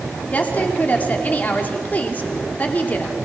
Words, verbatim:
Gaston could have said any hours he pleased, but he didn't.